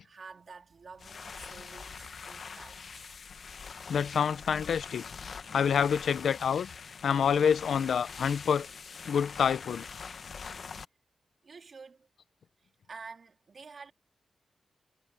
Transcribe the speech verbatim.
had that lovely savings in sight. That sounds fantastic. I will have to check that out. I am always on the hunt for good Thai food. You should. And they had